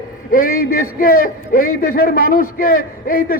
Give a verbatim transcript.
এই দেশকে, এই দেশের মানুষকে, এই